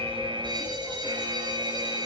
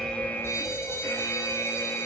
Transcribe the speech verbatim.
(no speech)